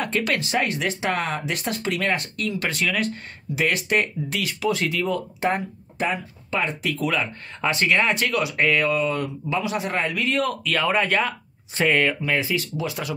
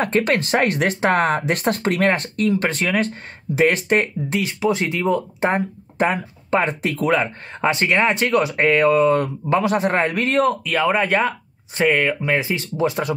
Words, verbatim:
¿Qué pensáis de, esta, de estas primeras impresiones de este dispositivo tan, tan particular? Así que nada, chicos, eh, vamos a cerrar el vídeo y ahora ya se, me decís vuestras opiniones.